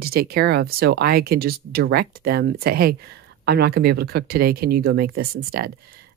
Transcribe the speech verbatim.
to take care of. So I can just direct them, say, hey, I'm not going to be able to cook today. Can you go make this instead?